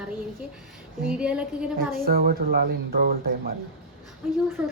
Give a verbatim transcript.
എനിക്ക് വീഡിയോയിലൊക്കെ ഇങ്ങനെ പറയും അയ്യോ സർ